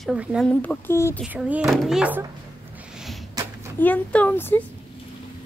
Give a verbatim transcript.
lloviendo un poquito, lloviendo y eso. Y entonces